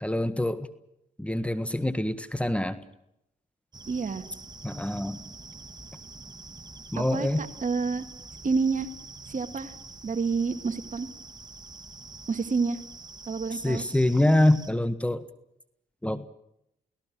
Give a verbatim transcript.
Kalau untuk genre musiknya kayak gitu ke sana. Iya. Heeh. Mau Apa ya eh Kak eh, ininya? Siapa dari musik punk? Musisinya, kalau boleh tahu. sisinya kalau untuk lo-